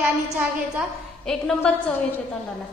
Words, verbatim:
आणि चहा घ्यायचा, एक नंबर चव येते तोंडाला.